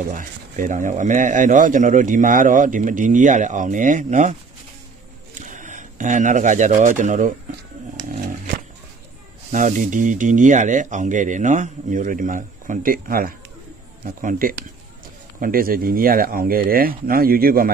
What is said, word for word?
về đó nhau mấy ai đó cho nó đôi đi má đó đi đi ní à lại ỏng nè nó nó là cái đó cho nó đôi nó đi đi đi ní à lại ỏng cái đấy nó nhiều rồi đi mà con tít hay là con tít con tít rồi đi ní à lại ỏng cái đấy nó YouTube mà